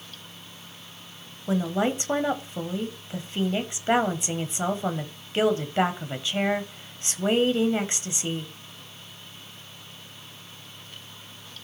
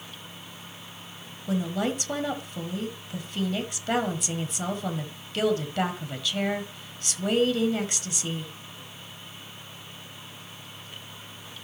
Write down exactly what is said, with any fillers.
When the lights went up fully, the phoenix, balancing itself on the gilded back of a chair, swayed in ecstasy.